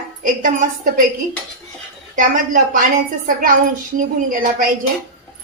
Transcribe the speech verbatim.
एकदम मस्त पैकी त्यामधलं पाण्याचा सगळा अंश निघून गेला पाहिजे.